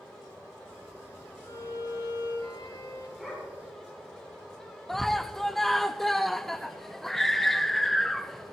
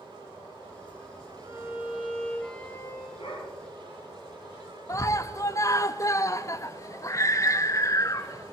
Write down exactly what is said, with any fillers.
Vai, astronauta!